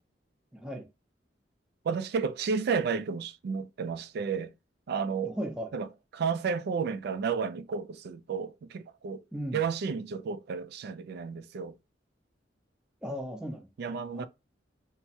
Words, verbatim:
はい。私結構小さいバイクも乗ってまして、あの、はいはい。例えば関西方面から名古屋に行こうとすると、結構こう、うん。険しい道を通ったりとかしないといけないんですよ。ああ、そうなの。山の中